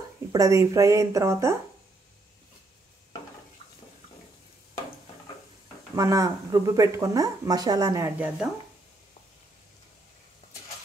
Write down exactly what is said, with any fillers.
ఇప్పుడు అది ఫ్రై అయిన తర్వాత మన రుబ్బు పెట్టుకున్న మసాలాని యాడ్ చేద్దాం.